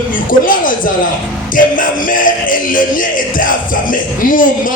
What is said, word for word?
que ma mère et le mien étaient affamés.